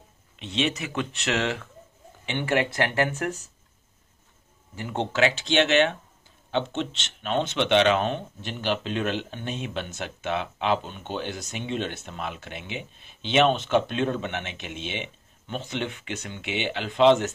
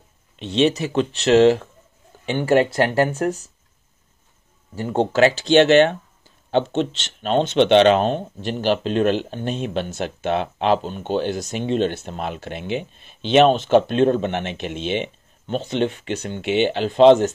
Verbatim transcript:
ये थे कुछ इनकरेक्ट सेंटेंसेस जिनको करेक्ट किया गया। अब कुछ नाउन्स बता रहा हूँ जिनका प्लूरल नहीं बन सकता, आप उनको एज ए सिंगुलर इस्तेमाल करेंगे या उसका प्लूरल बनाने के लिए मुख्तलिफ किस्म के अल्फाज